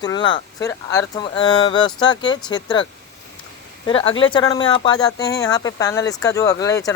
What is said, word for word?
तुलना, फिर अर्थव्यवस्था के क्षेत्रक। फिर अगले चरण में आप आ जाते हैं यहाँ पे पैनल इसका जो अगले चरण